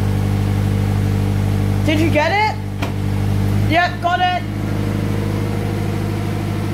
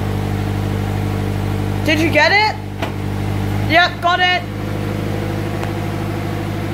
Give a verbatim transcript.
Did you get it? Yep, got it.